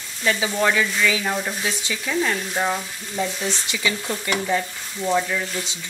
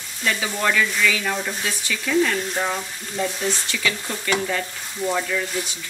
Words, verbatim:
let the water drain out of this chicken and uh, let this chicken cook in that water which